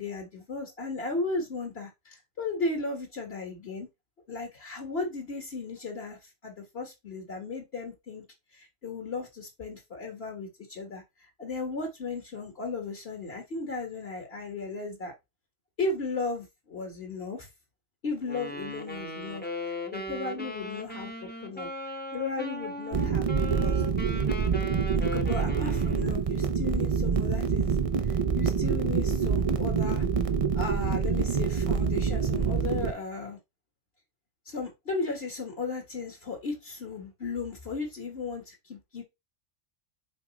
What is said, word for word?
they are divorced. And I always wonder, don't they love each other again? Like, how- what did they see in each other f- at the first place that made them think they would love to spend forever with each other? And then what went wrong all of a sudden? I think that's when I, I realized that if love was enough, if love alone was enough, they probably would not have broken up. They probably would not have divorced. Bec- But apart from love, you still need some other things. You still need some other, uh, let me say, foundation, some other, uh, some, let me just say, some other things for it to bloom, for you to even want to keep keep